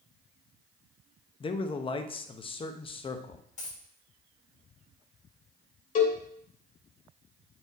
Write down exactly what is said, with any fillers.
They were the lights of a certain circle.